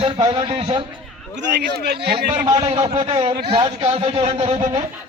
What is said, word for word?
Final decision number మాట ఇవ్వకపోతే match cancel చేయడం జరుగుతుంది.